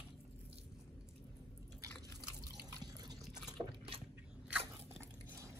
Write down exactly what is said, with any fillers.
(no speech)